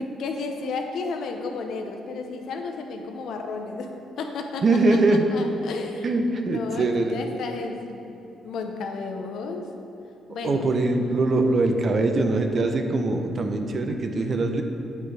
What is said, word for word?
Que si estoy aquí se me ven como negros, pero si salgo se me ven como marrones. No, tú ya Sí. estás en buen cabello. O Bueno, por ejemplo, lo, lo del cabello, ¿no se te hace como también chévere que tú dijeras,